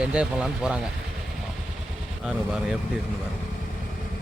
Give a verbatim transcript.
Enjoy பண்ணலான்னு போகிறாங்க. பாருங்க பாருங்க எப்படி இருக்குன்னு பாருங்க.